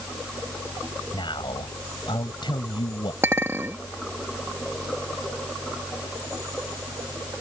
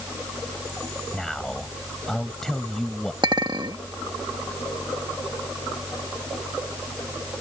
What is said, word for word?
Now, I'll tell you what.